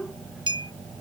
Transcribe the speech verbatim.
(no speech)